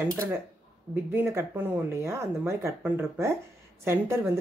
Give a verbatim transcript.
centre பிட்வீனை cut பண்ணுவோம் இல்லையா, அந்த மாதிரி கட் பண்ணுறப்ப சென்டர் வந்து